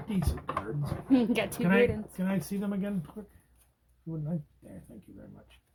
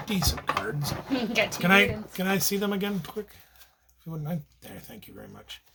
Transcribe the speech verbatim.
decent cards. Got two can I can I see them again quick? If you wouldn't mind. There, thank you very much.